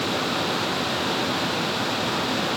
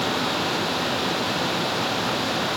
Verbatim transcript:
(no speech)